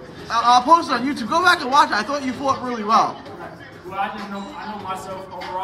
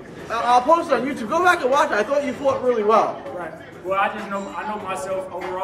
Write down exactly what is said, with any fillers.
I'll post it on YouTube. Go back and watch it. I thought you fought really well. Right. Well, I just know I know myself overall.